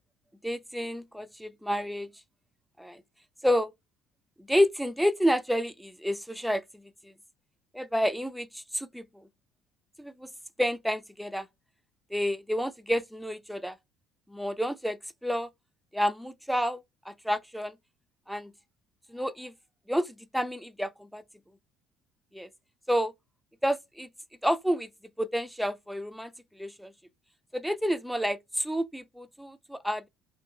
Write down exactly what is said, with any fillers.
dating, courtship, marriage. All right. So dating, dating actually is a social activities whereby in which two people, two people spend time together. They they want to get to know each other more. They want to explore their mutual attraction and to know if they want to determine if they are compatible. Yes. So because it's it often with the potential for a romantic relationship. So dating is more like two people, two two ad